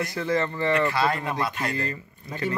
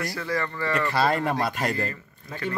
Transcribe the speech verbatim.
আসলে আমরা খাই না মাথায় দেয় নাকি